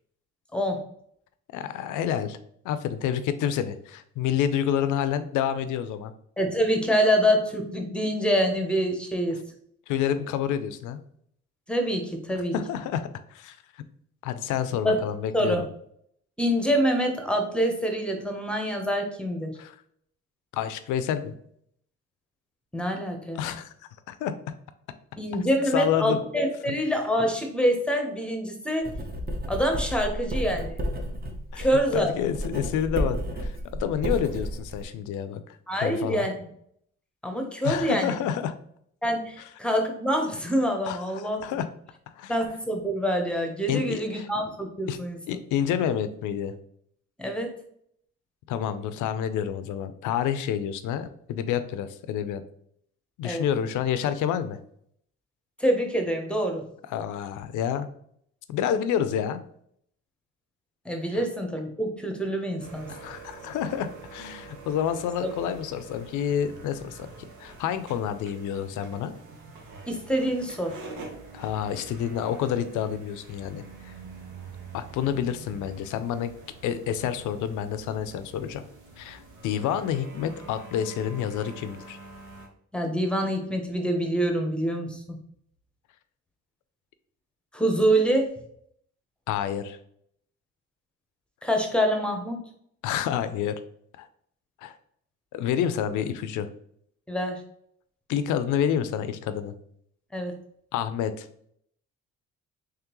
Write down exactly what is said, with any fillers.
on. Ya, helal. Aferin, tebrik ettim seni. Milli duyguların halen devam ediyor o zaman. E tabii ki hala da Türklük deyince yani bir şeyiz. Tüylerim kabarıyor diyorsun ha. Tabii ki tabii ki. Hadi sen sor Basit bakalım, bekliyorum. soru. İnce Mehmet adlı eseriyle tanınan yazar kimdir? Aşık Veysel mi? Ne alaka ya? İnce Mehmet Salladım. adlı eseriyle Aşık Veysel birincisi, adam şarkıcı yani. Kör Başka zaten. es- eseri de var. Adama niye öyle diyorsun sen şimdi ya, bak. Kör Hayır falan. yani. Ama kör yani. Sen kalkıp ne yapsın adam, Allah. Sen sabır ver ya. Gece İn, gece günah sokuyorsun insan. İ- İnce Mehmet miydi? Evet. Tamam, dur tahmin ediyorum o zaman. Tarih şey diyorsun ha. Edebiyat biraz. Edebiyat. Evet. Düşünüyorum şu an. Yaşar Kemal mi? Tebrik ederim. Doğru. Aa, ya. Biraz biliyoruz ya. E bilirsin tabii. Çok kültürlü bir insansın. O zaman sana kolay mı sorsam ki? Ne sorsam ki? Hangi konularda iyi biliyordun sen bana? İstediğini sor. Ha, istediğinde o kadar iddialı biliyorsun yani. Bak, bunu bilirsin bence. Sen bana e- eser sordun, ben de sana eser soracağım. Divan-ı Hikmet adlı eserin yazarı kimdir? Ya Divan-ı Hikmet'i bir de biliyorum, biliyor musun? Fuzuli, Hayır. Kaşgarlı Mahmut. Hayır. Vereyim sana bir ipucu. Ver. İlk adını vereyim mi sana, ilk adını? Evet. Ahmet.